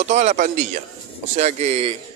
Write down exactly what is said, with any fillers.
toda la pandilla. O sea que